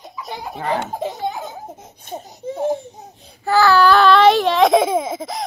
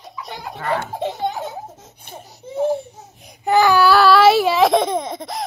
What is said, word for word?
Hi.